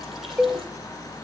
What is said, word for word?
(no speech)